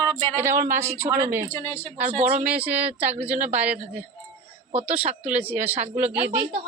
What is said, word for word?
এটা আমার মাসির ছোট মেয়ে, আর বড় মেয়ে এসে চাকরির জন্য বাইরে থাকে। কত শাক তুলেছি, এবার শাকগুলো গিয়ে দিই।